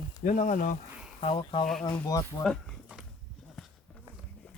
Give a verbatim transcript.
Yun ang ano, hawak-hawak ang buhat-buhat.